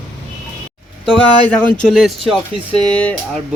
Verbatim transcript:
তো গাইস এখন চলে এসেছি অফিসে আর